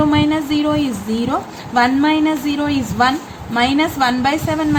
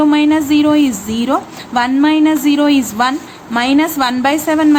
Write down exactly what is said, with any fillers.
minus zero is zero, one minus zero is one, minus one by seven